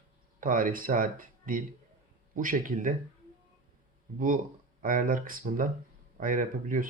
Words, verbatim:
Tarih, saat, dil. Bu şekilde bu ayarlar kısmından ayar yapabiliyorsunuz.